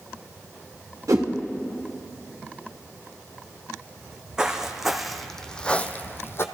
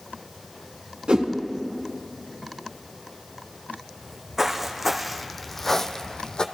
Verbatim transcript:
(no speech)